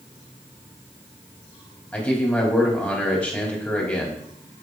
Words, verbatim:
I give you my word of honor at Chanticleer again.